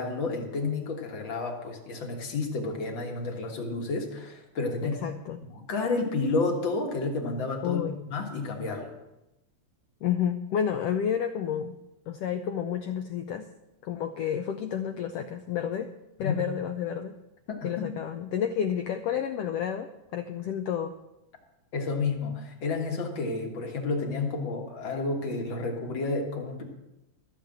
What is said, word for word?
el técnico que arreglaba, pues eso no existe porque ya nadie manda a arreglar sus luces, pero tenía que Exacto. buscar el piloto, que era el que mandaba todo lo Uy. demás, y cambiarlo. Ujú. Bueno, a mí era como, o sea, hay como muchas lucecitas, como que foquitos, ¿no? Que lo sacas, verde, era verde, base verde, y lo sacaban. Tenías que identificar cuál era el malogrado para que funcione todo. Eso mismo, eran esos que, por ejemplo, tenían como algo que los recubría de, como un